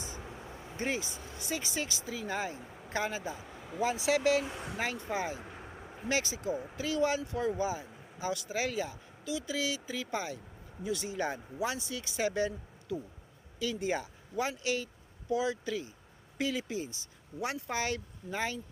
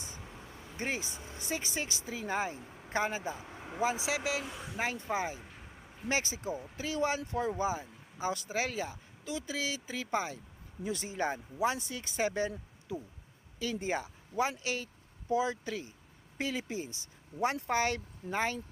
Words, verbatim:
Greece, six six three nine. Canada, one seven nine five. Mexico, three one four one. Australia, two three three five. New Zealand, one six seven two. India, one eight four three. Philippines, one five nine